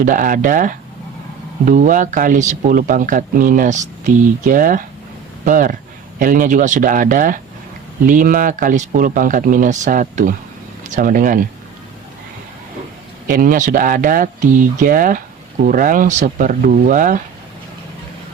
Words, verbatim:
sudah ada dua kali sepuluh pangkat minus tiga per L nya juga sudah ada lima kali sepuluh pangkat minus satu sama dengan N nya sudah ada tiga kurang seperdua